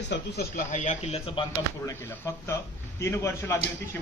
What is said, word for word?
सदुसष्ट ला हा या किल्ल्याचं बांधकाम पूर्ण केलं. फक्त तीन वर्ष लागली होती.